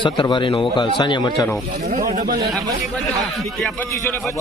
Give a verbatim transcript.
સત્તર વારીનો વકાલ સાનિયા મરચાનો